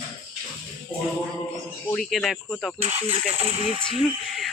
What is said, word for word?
পরীকে দেখো তখন চুল কাটিয়ে দিয়েছি